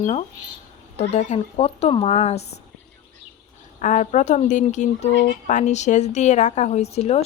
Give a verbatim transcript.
তো দেখেন কত মাছ। আর প্রথম দিন কিন্তু পানি সেচ দিয়ে রাখা হয়েছিল